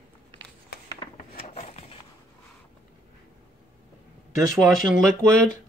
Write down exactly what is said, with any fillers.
Dishwashing liquid.